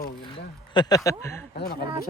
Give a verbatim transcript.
Oh, ganda. Ano nakalabas?